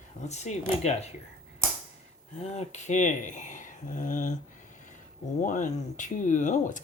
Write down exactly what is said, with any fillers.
Let's see what we got here. Okay. Uh, one, two, oh, it's